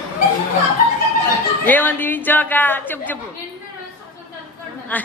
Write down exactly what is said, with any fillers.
ఏమంది జోకా చెప్పు చెప్పు